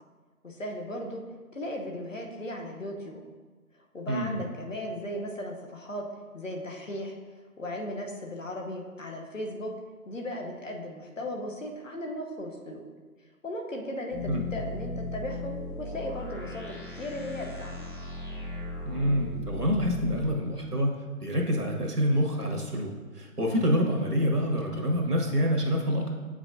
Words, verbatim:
وسهل برضو تلاقي فيديوهات ليه على اليوتيوب. وبقى عندك امم كمان زي مثلا صفحات زي الدحيح وعلم نفس بالعربي على الفيسبوك، دي بقى بتقدم محتوى بسيط عن المخ والسلوك. وممكن كده ان انت تبدأ ان انت تتابعهم وتلاقي برضو مصادر كتير ان هي تساعدك. امم طب وانا لاحظت ان اغلب المحتوى بيركز على تأثير المخ على السلوك، هو في تجارب عملية بقى اقدر اجربها بنفسي يعني عشان افهم اكتر؟